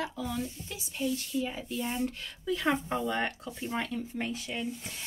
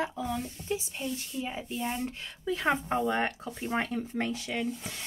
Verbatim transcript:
On this page here at the end we have our copyright information,